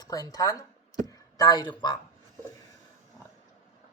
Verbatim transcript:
თქვენთან დაირღვა.